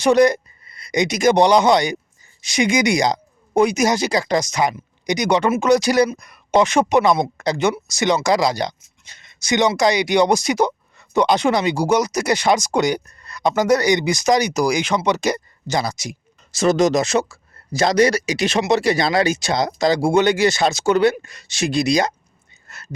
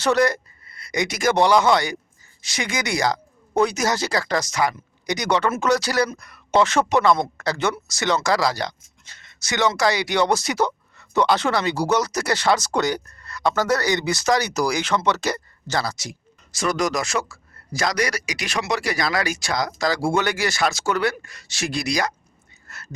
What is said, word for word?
আসলে এটিকে বলা হয় সিগিরিয়া, ঐতিহাসিক একটা স্থান। এটি গঠন করেছিলেন কশ্যপ নামক একজন শ্রীলঙ্কার রাজা। শ্রীলঙ্কায় এটি অবস্থিত। তো আসুন আমি গুগল থেকে সার্চ করে আপনাদের এর বিস্তারিত এই সম্পর্কে জানাচ্ছি। শ্রদ্ধেয় দর্শক, যাদের এটি সম্পর্কে জানার ইচ্ছা তারা গুগলে গিয়ে সার্চ করবেন সিগিরিয়া।